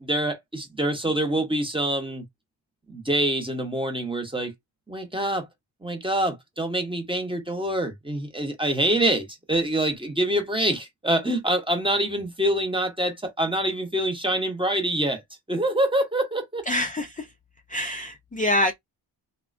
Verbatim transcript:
there is there so there will be some days in the morning where it's like, "Wake up, wake up, don't make me bang your door." I I hate it. Uh, like, give me a break. Uh, I, I'm not even feeling not that. T- I'm not even feeling shining brighty yet. Yeah,